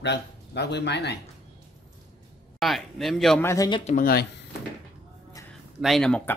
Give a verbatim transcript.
Đơn đối với máy này. Rồi, đem vô máy thứ nhất cho mọi người. Đây là một cặp